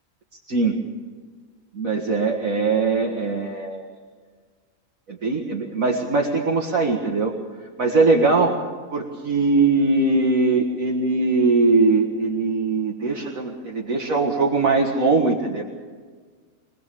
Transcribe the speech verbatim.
Sim, mas é, é, é, é bem, é bem- mas, mas tem como sair, entendeu? Mas é legal porque ele, ele deixa, ele deixa o jogo mais longo, entendeu?